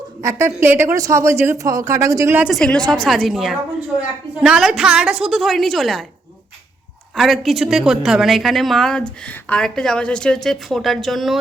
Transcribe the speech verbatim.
একটা প্লেটে করে সব ওই যেগুলো কাটা যেগুলো আছে সেগুলো সব সাজিয়ে নিয়ে আয়, নাহলে ওই থালাটা শুধু ধরে নিয়ে চলে আয়, আর কিছুতে করতে হবে না। এখানে মা আর একটা জামা ষষ্ঠী হচ্ছে ফোটার জন্য